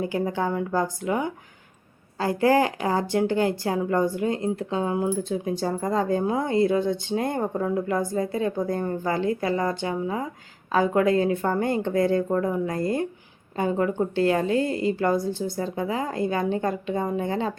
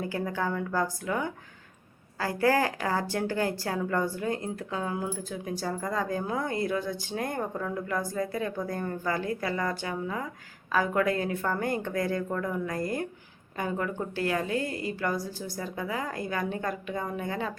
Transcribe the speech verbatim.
కింద కామెంట్ బాక్స్లో. అయితే అర్జెంటుగా ఇచ్చాను బ్లౌజులు, ఇంతకు ముందు చూపించాను కదా, అవేమో ఈరోజు వచ్చినాయి. ఒక రెండు బ్లౌజులు అయితే రేపు ఉదయం ఇవ్వాలి తెల్లవారుజామున. అవి కూడా యూనిఫామే, ఇంకా వేరేవి కూడా ఉన్నాయి, అవి కూడా కుట్టియాలి. ఈ బ్లౌజులు చూసారు కదా, ఇవన్నీ కరెక్ట్గా ఉన్నాయి కానీ ఆ